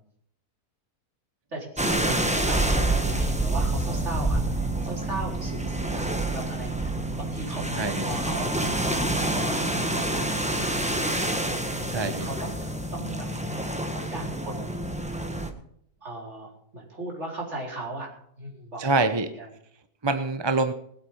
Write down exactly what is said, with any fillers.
在挺新嘅，แต่ว่าเขาเศร้าๆอ่ะเศร้าๆรู้สึกแบบอะไรเงี้ยบางทีเขาใช่ใช่เขาแบบต้องแบบกดดันคนเอ่อเหมือนพูดว่าเข้าใจเขาอ่ะอืมบอกใช่พี่มันอารมณ์